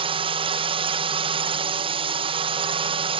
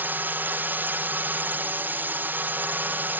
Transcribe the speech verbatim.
(no speech)